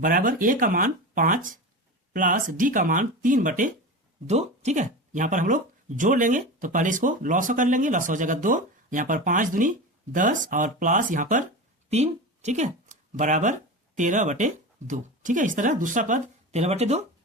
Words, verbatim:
बराबर ए का मान पांच प्लस डी का मान तीन बटे दो। ठीक है, यहाँ पर हम लोग जोड़ लेंगे तो पहले इसको लॉस कर लेंगे, लॉस हो जाएगा दो, यहाँ पर पांच दूनी दस और प्लस यहाँ पर तीन। ठीक है, बराबर तेरह बटे दो। ठीक है, इस तरह दूसरा पद तेरह बटे दो